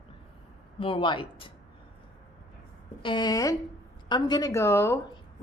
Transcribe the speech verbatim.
more white. And I'm gonna go